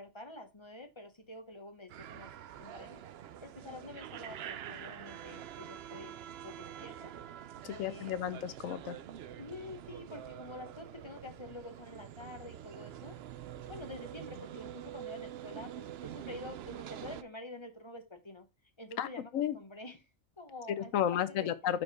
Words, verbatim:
despertar a las nueve, pero sí tengo que luego me despierto a las seis. Pero pues a las nueve sale a las sí, que ya te levantas como tal. Sí, porque como las cosas que tengo que hacer luego son en la tarde y todo eso. Bueno, desde siempre, porque incluso cuando iba en la escuela, siempre iba, desde el primario iba en el turno vespertino. Entonces ah, ya me acostumbré. Como eres como más de la tarde.